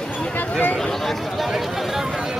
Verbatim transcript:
ঠিক আছে।